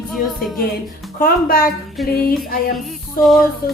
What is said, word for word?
videos again. Come back please. I am so so